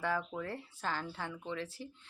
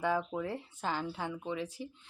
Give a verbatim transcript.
দাওয়া করে স্নান টান করেছি।